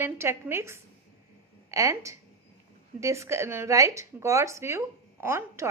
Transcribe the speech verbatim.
techniques and discuss, write God's view on toilet.